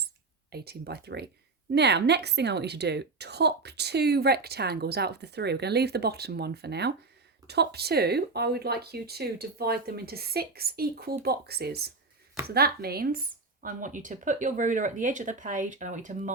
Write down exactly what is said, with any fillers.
eighteen by three. Now, next thing I want you to do, top two rectangles out of the three. We're going to leave the bottom one for now. Top two, I would like you to divide them into six equal boxes. So that means I want you to put your ruler at the edge of the page and I want you to mark